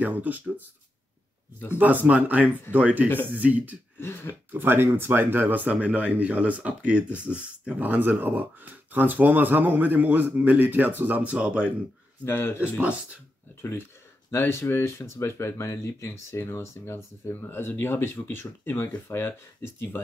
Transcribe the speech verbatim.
der unterstützt. Was man eindeutig sieht. Vor allen Dingen im zweiten Teil, was da am Ende eigentlich alles abgeht, das ist der Wahnsinn. Aber Transformers haben auch mit dem Militär zusammenzuarbeiten. Ja, es passt. Natürlich. Na, ich, ich finde zum Beispiel halt meine Lieblingsszene aus dem ganzen Film, also die habe ich wirklich schon immer gefeiert, ist die